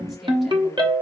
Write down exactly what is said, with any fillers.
Skip